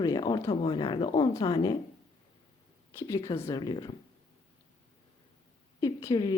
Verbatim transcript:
Buraya orta boylarda on tane kiprik hazırlıyorum. İp kirliliği